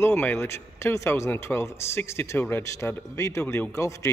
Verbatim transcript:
Low mileage two thousand twelve sixty-two registered V W Golf G